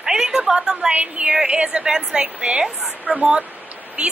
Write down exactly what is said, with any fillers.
I think the bottom line here is events like this promote